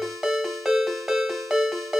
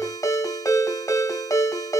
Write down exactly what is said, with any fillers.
(no speech)